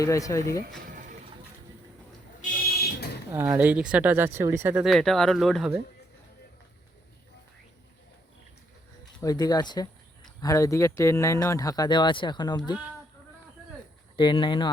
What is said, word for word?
রয়েছে ওইদিকে। আর এই রিক্সাটা যাচ্ছে উড়িষ্যাতে, তো এটা আরও লোড হবে। ওইদিকে আছে, আর ওইদিকে ট্রেন লাইনও ঢাকা দেওয়া আছে এখন অবধি, ট্রেন লাইনও